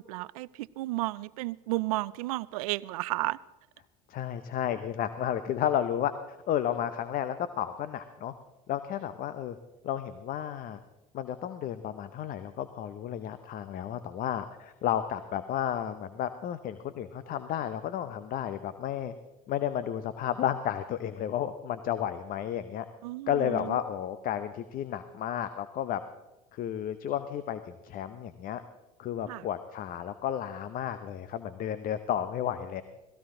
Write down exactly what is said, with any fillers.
แล้วไอ้พลิกมุมมองนี่เป็นมุมมองที่มองตัวเองเหรอคะ? ใช่ ๆ คือหนักมากเลย คือถ้าเรารู้ว่า เออ เรามาครั้งแรกแล้วกระเป๋าก็หนักเนาะ เราแค่แบบว่า เออ เราเห็นว่ามันจะต้องเดินประมาณเท่าไร เราก็พอรู้ระยะทางแล้วอะ แต่ว่าเรากลับแบบว่าเหมือนแบบ เออ เห็นคนอื่นเขาทำได้ เราก็ต้องทำได้ แบบไม่ ไม่ได้มาดูสภาพร่างกายตัวเองเลยว่า มันจะไหวไหม อย่างเงี้ย อืก็เลยแบบว่า ม โอ้โฮ กลายเป็นทริปที่หนักมาก แล้วก็แบบ คือช่วงที่ไปถึงแคมป์ อย่างเงี้ย คือแบคบ่ปะ วดขาแล้วก็ล้ามากเลยครับ เหมือนเดิน เดินต่อไม่ไหวเลย